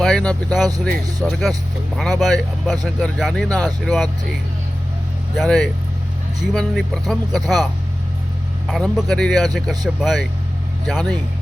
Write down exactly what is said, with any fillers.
ભાઈના પિતાશ્રી સ્વર્ગસ્થ ભાણાભાઈ અંબાશંકર જાનીના આશીર્વાદથી જ્યારે જીવનની પ્રથમ કથા આરંભ કરી રહ્યા છે કશ્યપભાઈ જાની,